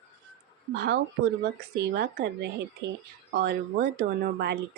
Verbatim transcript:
भावपूर्वक सेवा कर रहे थे और वह दोनों बालिका